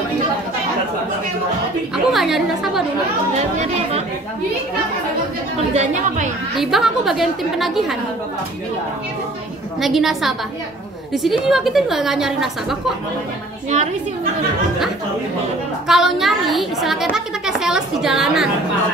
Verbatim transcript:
Aku nggak nyari nasabah dulu. Nyari apa? Kerjanya ngapain? Di bank aku bagian tim penagihan. Nagih nasabah. Di sini juga kita juga nggak nyari nasabah kok. Nyari sih. Kalau nyari, istilah kita kita kayak sales di jalanan.